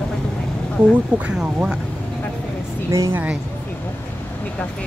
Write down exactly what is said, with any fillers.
โอ้ยภูเขาอ่ะนี่ไงมีกาแฟ